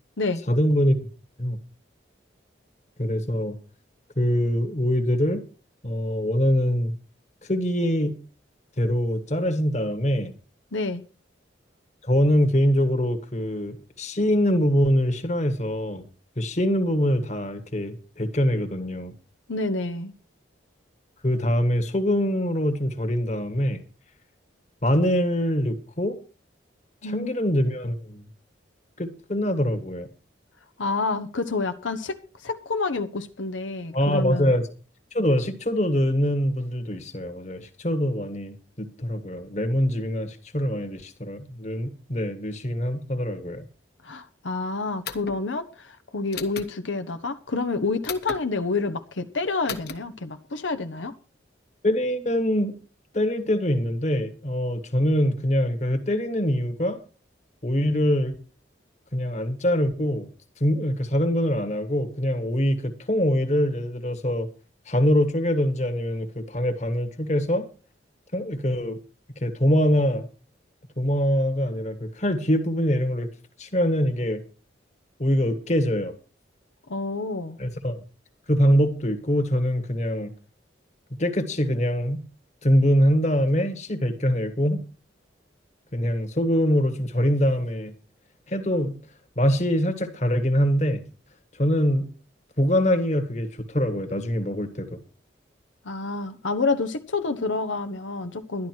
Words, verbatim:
네. 사 등분이거든요. 그래서 그 오이들을 어, 원하는 크기대로 자르신 다음에 네. 저는 개인적으로 그 씨 있는 부분을 싫어해서 그 씨 있는 부분을 다 이렇게 벗겨내거든요. 네네. 그 다음에 소금으로 좀 절인 다음에 마늘 넣고 참기름 넣으면 끝, 끝나더라고요. 아, 그 저 약간 새, 새콤하게 먹고 싶은데, 아, 그러면, 맞아요. 식초도, 식초도 넣는 분들도 있어요. 맞아요. 식초도 많이 넣더라고요. 레몬즙이나 식초를 많이 넣으시더라, 넣, 네, 넣으시긴 하, 하더라고요. 아, 그러면 거기 오이 두 개에다가, 그러면 오이 탕탕인데 오이를 막 이렇게 때려야 되나요? 이렇게 막 부셔야 되나요? 때리는, 때릴 때도 있는데, 어, 저는 그냥, 그 때리는 이유가 오이를 그냥 안 자르고, 등, 그 사 등분을 안 하고, 그냥 오이, 그 통 오이를 예를 들어서 반으로 쪼개든지 아니면 그 반의 반을 쪼개서, 탕- 그, 이렇게 도마나, 도마가 아니라 그 칼 뒤에 부분에 이런 걸로 툭툭 치면은 이게 오이가 으깨져요. 어, 그래서 그 방법도 있고, 저는 그냥 깨끗이 그냥 등분한 다음에 씨 벗겨내고 그냥 소금으로 좀 절인 다음에 해도 맛이 살짝 다르긴 한데 저는 보관하기가 그게 좋더라고요. 나중에 먹을 때도. 아, 아무래도 식초도 들어가면 조금